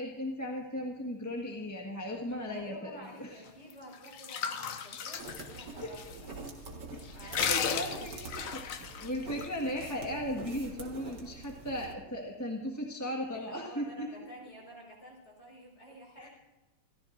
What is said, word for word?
بنتي عملت كده ممكن يجرالي ايه يعني، هيغمى عليا يغمى تقريبا. عليك اكيد وهتروحي بقى والفكرة ان هي حقيقة على البيض، فاهمة، مفيش حتى ت- تنتوفة شعر اللي طالعة. هو درجة تانية درجة تالتة، طيب اي حاجة.